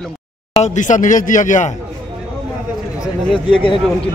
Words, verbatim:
दिशा निर्देश दिया गया है दिशा निर्देश दिए गए हैं जो उनकी